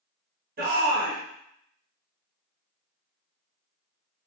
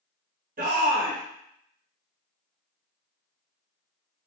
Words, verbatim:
Die!